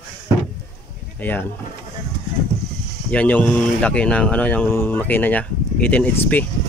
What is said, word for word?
Ayan. Yan yung laki ng ano yung makina niya, eighteen H P.